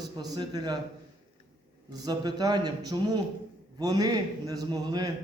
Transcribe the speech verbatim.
Спасителя з запитанням, чому вони не змогли